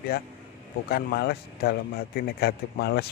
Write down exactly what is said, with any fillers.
ya, bukan males dalam arti negatif males